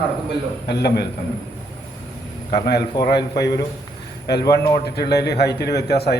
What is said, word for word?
എല്ലാം വരുത്തുന്നുണ്ട്. കാരണം L four L ഫൈവിലും L one ഓട്ടിട്ടുള്ളതിൽ ഹൈറ്റിൽ വ്യത്യാസമായി.